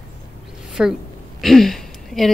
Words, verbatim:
fruit. It